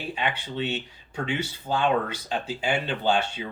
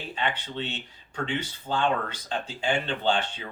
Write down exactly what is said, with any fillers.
actually produced flowers at the end of last year.